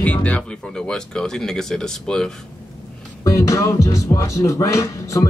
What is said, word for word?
He definitely from the West Coast. He nigga said a spliff. Window, just watching the rain. So